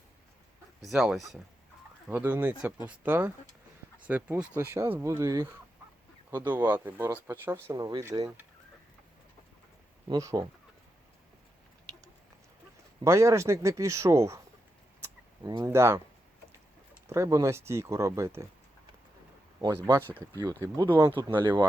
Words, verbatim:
взялися. Годівниця пуста, все пусто. Зараз буду їх годувати, бо розпочався новий день. Ну що? Бояришник не пішов. Да. Треба настійку робити. Ось, бачите, п'ють. І буду вам тут наливати.